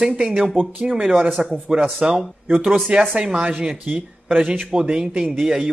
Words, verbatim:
Para você entender um pouquinho melhor essa configuração, eu trouxe essa imagem aqui para a gente poder entender aí